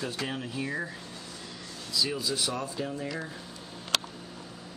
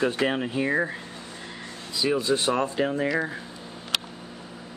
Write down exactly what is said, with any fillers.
Goes down in here, seals this off down there.